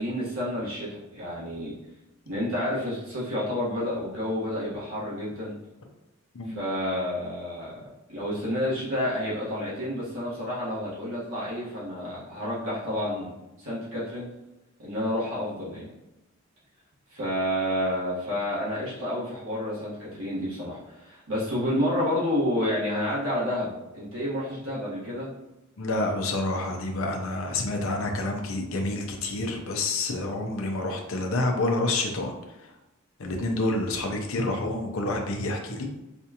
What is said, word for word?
محتاجين نستنى للشتا يعني، لان انت عارف الصيف يعتبر بدأ والجو بدأ يبقى حر جدا. ف لو استنينا الشتاء هيبقى طلعتين، بس انا بصراحه لو هتقولي اطلع ايه فانا هرجح طبعا سانت كاترين، ان انا اروح افضل يعني. ف... فانا قشطه قوي في حوار سانت كاترين دي بصراحه. بس وبالمره برضو يعني هنعدي على دهب. انت ايه، ما رحتش دهب قبل كده؟ لا بصراحة دي بقى أنا سمعت عنها كلام كي- جميل كتير، بس عمري ما رحت لا دهب ولا راس شيطان. الاتنين دول أصحابي كتير راحوهم وكل واحد بيجي يحكي لي.